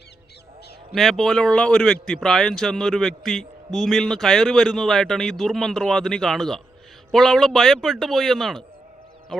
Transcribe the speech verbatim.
നെ പോലെയുള്ള ഒരു വ്യക്തി, പ്രായം ചെന്നൊരു വ്യക്തി ഭൂമിയിൽ നിന്ന് കയറി വരുന്നതായിട്ടാണ് ഈ ദുർമന്ത്രവാദിനി കാണുക. അപ്പോൾ അവൾ ഭയപ്പെട്ടു പോയി എന്നാണ്.